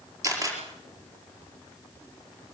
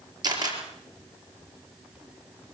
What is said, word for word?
(no speech)